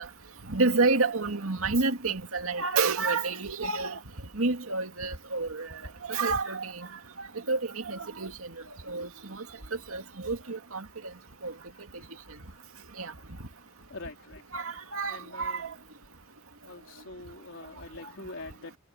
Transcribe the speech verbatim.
decide on minor things uh, like uh, your daily schedule, meal choices, or uh, exercise routine without any hesitation. So small successes boost your confidence for bigger decisions. Yeah. Right, right. And uh, also, uh, I'd like to add that